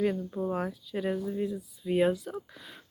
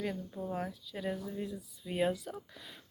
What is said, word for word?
відбулася через зв'язок.